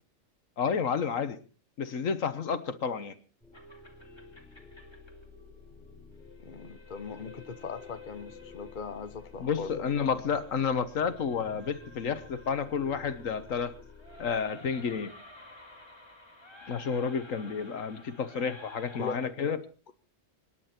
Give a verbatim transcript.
اه يا معلم عادي، بس بتدفع فلوس اكتر طبعا يعني. يعني طب م- ممكن تدفع ادفع كام بس عشان لو كده عايز اطلع بص، الحوار ده. انا لما طلعت انا لما طلعت وبت في اليخت دفعنا كل واحد ابتدى ألفين جنيه، عشان الراجل كان بيبقى في تصريح وحاجات كل معينه كده.